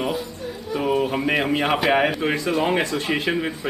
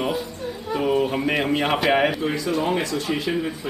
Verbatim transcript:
तो हमने हम यहाँ पे आए तो it's a long association with